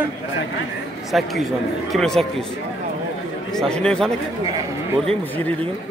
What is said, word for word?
sakkiz yuz o'n ikki million sakkiz yuz. Sen shunday sanık? Gördün mü fiirliğin?